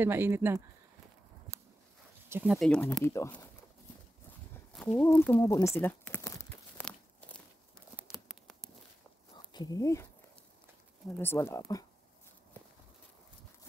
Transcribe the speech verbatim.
Mainit na. Check natin yung ano dito. Kung tumubo na sila. Okay. Halos wala pa.